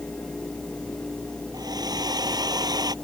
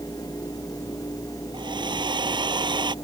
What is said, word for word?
(no speech)